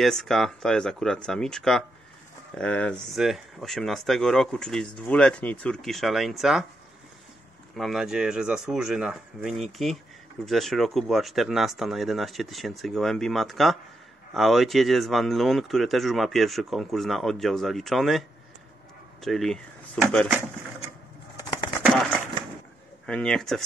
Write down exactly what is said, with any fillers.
Pieska, to jest akurat samiczka z osiemnastego roku, czyli z dwuletniej córki szaleńca. Mam nadzieję, że zasłuży na wyniki. Już w zeszłym roku była czternasta na jedenaście tysięcy gołębi matka. A ojciec jest Van Loon, który też już ma pierwszy konkurs na oddział zaliczony. Czyli super. A, nie chcę